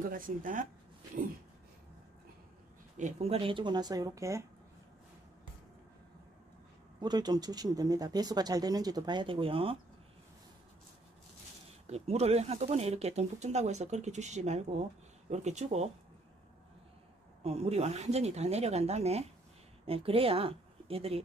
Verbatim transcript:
것 같습니다. 예, 분갈이 해주고 나서 이렇게 물을 좀 주시면 됩니다. 배수가 잘 되는지도 봐야 되고요. 물을 한꺼번에 이렇게 듬뿍 준다고 해서 그렇게 주시지 말고 이렇게 주고 어, 물이 완전히 다 내려간 다음에 예, 그래야 얘들이